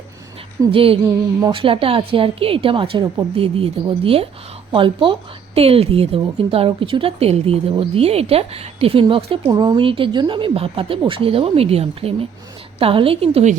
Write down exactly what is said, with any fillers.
যে মশলাটা আছে আর কি, এটা মাছের ওপর দিয়ে দিয়ে দেবো, দিয়ে অল্প তেল দিয়ে দেবো, কিন্তু আরও কিছুটা তেল দিয়ে দেবো, দিয়ে এটা টিফিন বক্সে পনেরো মিনিটের জন্য আমি ভাপাতে বসিয়ে দেবো মিডিয়াম ফ্লেমে, তাহলেই কিন্তু হয়ে